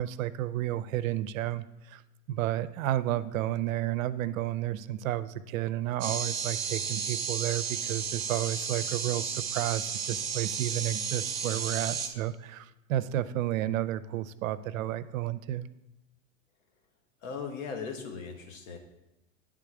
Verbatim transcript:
It's like a real hidden gem, but I love going there, and I've been going there since I was a kid, and I always like taking people there because it's always like a real surprise that this place even exists where we're at. So that's definitely another cool spot that I like going to. Oh, yeah, that is really interesting.